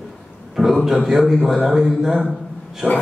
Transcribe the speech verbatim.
Producto teórico de la venta,